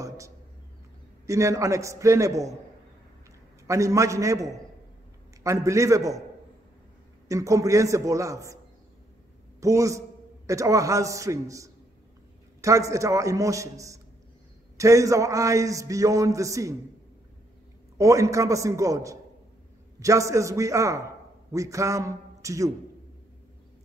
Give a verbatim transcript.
in an unexplainable, unimaginable, unbelievable, incomprehensible love, pulls at our heartstrings, tugs at our emotions, turns our eyes beyond the scene, all-encompassing God. Just as we are, we come to you.